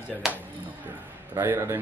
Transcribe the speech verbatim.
Jaga. Oke. Terakhir ada yang